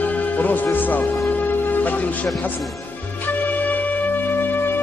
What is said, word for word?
وروز دي الصاوي قدم الشيخ حسني.